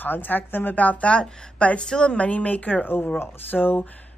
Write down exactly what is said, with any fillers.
contact them about that, but it's still a moneymaker overall. So